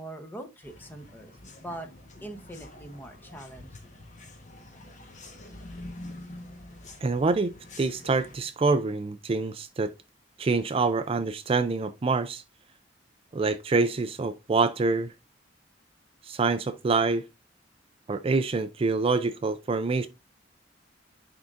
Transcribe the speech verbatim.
or road trips on Earth, but infinitely more challenging. And what if they start discovering things that change our understanding of Mars, like traces of water, signs of life, or ancient geological formation?